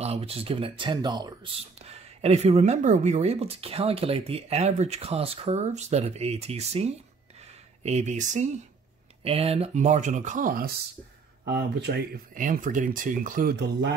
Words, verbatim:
uh, which is given at ten dollars. And if you remember, we were able to calculate the average cost curves, that of A T C, A V C, and marginal costs, uh, which I am forgetting to include the last